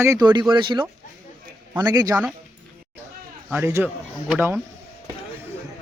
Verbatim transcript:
আগেই তৈরি করেছিল, অনেকেই জানো। আর এই যে গোডাউন,